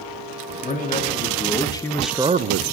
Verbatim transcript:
Running out of the grove, he was startled.